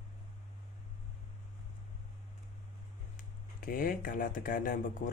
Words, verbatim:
Oke, kalau tekanan berkurang